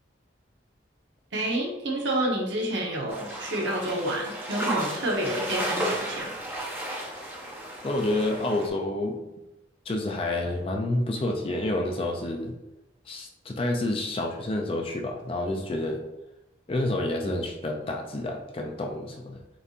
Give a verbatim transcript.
诶，听说你之前有去澳洲玩，有什么特别的可以分享一下？那我觉得澳洲就是还蛮不错的体验，因为我那时候是就大概是小学生的时候去吧，然后就是觉得，因为那时候也还是很喜欢大自然跟动物什么的，